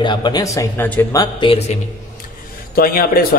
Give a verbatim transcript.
આપણને સાહીઠ ના છેદમાં તેર સેમી. તો અહીંયા આપણે